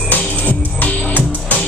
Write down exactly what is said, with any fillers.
(no speech)